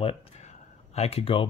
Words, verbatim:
I could go